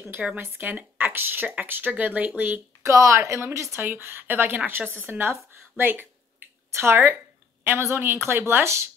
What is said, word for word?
taking care of my skin extra, extra good lately. God, and let me just tell you, if I cannot stress this enough, like Tarte Amazonian Clay Blush,